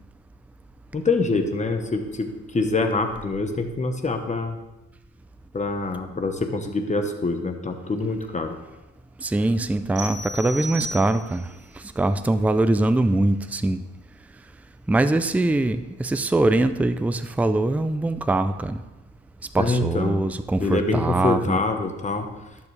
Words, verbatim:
Não tem jeito, né? Se, se quiser rápido mesmo, tem que financiar para para para você conseguir ter as coisas, né? Tá tudo muito caro. Sim, sim, tá, tá cada vez mais caro, cara. Os carros estão valorizando muito, assim. Mas esse esse Sorento aí que você falou é um bom carro, cara. É, então, Espaçoso, ele é bem confortável. confortável e tal.